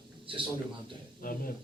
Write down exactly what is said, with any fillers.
C'est son demandeur. Amen.